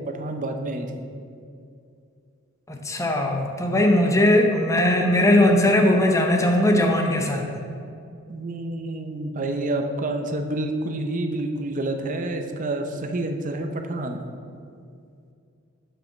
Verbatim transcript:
पठान बाद में आई थी। अच्छा, तो भाई मुझे मैं मेरा जो आंसर है वो मैं जाना चाहूंगा जवान के साथ। हम्म, भाई आपका आंसर बिल्कुल ही बिल्कुल गलत है। इसका सही आंसर है पठान।